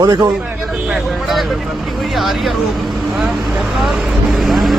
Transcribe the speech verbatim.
ਉਹ ਦੇਖੋ